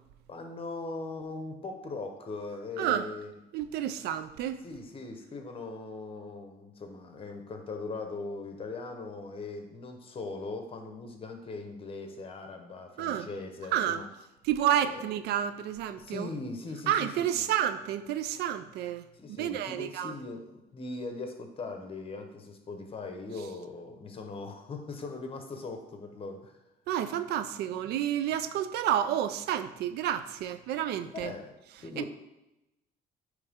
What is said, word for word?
Fanno un pop rock Ah, e interessante. sì, sì, scrivono, insomma, è un cantautorato italiano e non solo, fanno musica anche inglese, araba, Ah, francese, ah, insomma. tipo etnica, per esempio. Sì, sì, sì, Ah, sì, sì, sì. interessante, interessante. Sì, sì, Bene, ti Erika. consiglio di, di ascoltarli anche su Spotify. Io mi sono, sono rimasto sotto per loro. Dai, fantastico, li, li ascolterò. Oh, senti, grazie, veramente. Eh, E figurati.